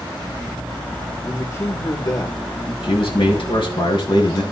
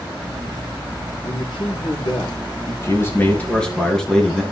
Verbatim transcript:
When the king heard that, he was made to perspire later than